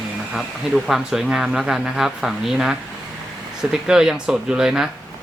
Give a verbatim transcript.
นี่นะครับให้ดูความสวยงามแล้วกันนะครับฝั่งนี้นะสติกเกอร์ยังสดอยู่เลยนะ